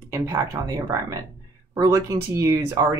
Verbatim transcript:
impact on the environment. We're looking to use already